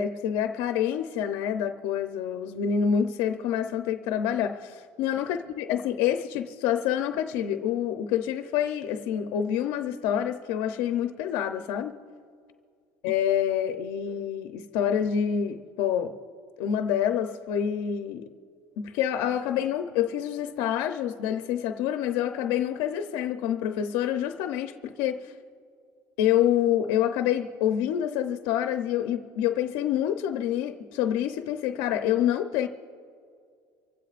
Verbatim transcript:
Você vê a carência, né, da coisa, os meninos muito cedo começam a ter que trabalhar. Não, eu nunca tive, assim, esse tipo de situação eu nunca tive. O, o que eu tive foi, assim, ouvir umas histórias que eu achei muito pesadas, sabe? É, e histórias de, pô, uma delas foi. Porque eu, eu acabei nunca. Eu fiz os estágios da licenciatura, mas eu acabei nunca exercendo como professora, justamente porque eu, eu acabei ouvindo essas histórias e eu, e, e eu pensei muito sobre, sobre isso e pensei, cara, eu não tenho